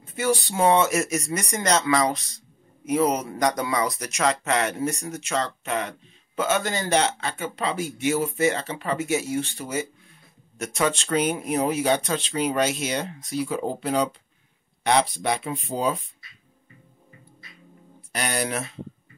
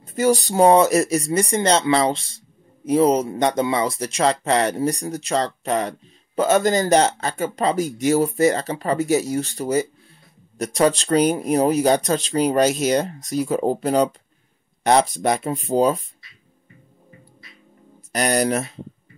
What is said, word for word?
feels small. It, it's missing that mouse. You know, not the mouse, the trackpad. Missing the trackpad. But other than that, I could probably deal with it. I can probably get used to it. The touchscreen, you know, you got touchscreen right here. So you could open up apps back and forth. And